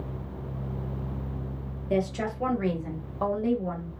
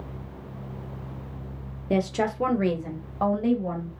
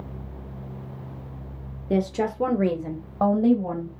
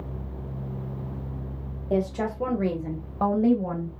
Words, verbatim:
There's just one reason, only one.